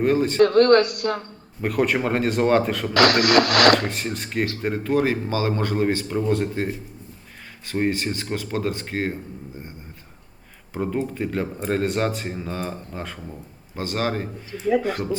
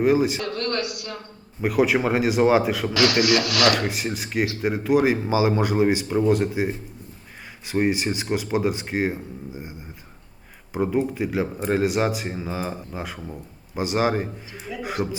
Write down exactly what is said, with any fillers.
Дивилися? Дивилася. Ми хочемо організувати, щоб жителі наших сільських територій мали можливість привозити свої сільськогосподарські продукти для реалізації на нашому базарі, щоб